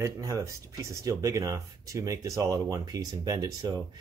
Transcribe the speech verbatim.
I didn't have a piece of steel big enough to make this all out of one piece and bend it, so